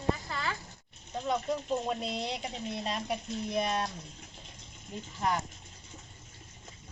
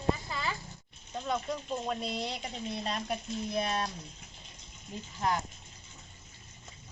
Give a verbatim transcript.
นะคะสำหรับเครื่องปรุงวันนี้ก็จะมีน้ำกระเทียมมีผัก